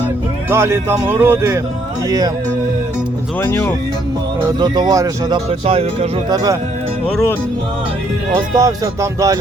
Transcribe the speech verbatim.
Далі там городи є. Дзвоню до товариша, да, питаю, кажу, тебе город остався там далі.